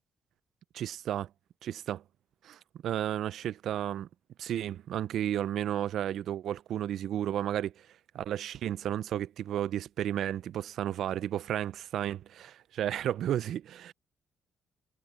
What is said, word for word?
Ci sta, ci sta. È una scelta, sì, anche io almeno cioè, aiuto qualcuno di sicuro, poi magari alla scienza non so che tipo di esperimenti possano fare, tipo Frankenstein, cioè robe così.